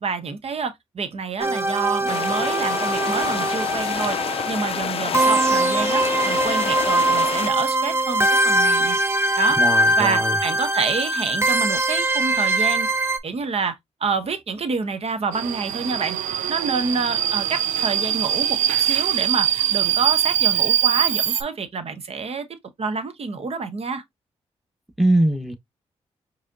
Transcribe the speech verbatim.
Và những cái, ơ, việc này á là do mình mới làm công việc mới mà mình chưa quen thôi, nhưng mà dần dần sau thời gian á, mình quen việc rồi thì mình sẽ đỡ stress hơn về cái phần này nè. Đó, Rồi, và rồi. bạn có thể hẹn cho mình một cái khung thời gian, kiểu như là, ờ, viết những cái điều này ra vào ban ngày thôi nha bạn. Nó nên, ơ, ờ, cách thời gian ngủ một chút xíu để mà đừng có sát giờ ngủ quá dẫn tới việc là bạn sẽ tiếp tục lo lắng khi ngủ đó bạn nha. Ừm.